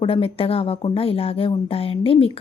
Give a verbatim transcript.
కూడా మెత్తగా అవ్వకుండా ఇలాగే ఉంటాయండి. మీకు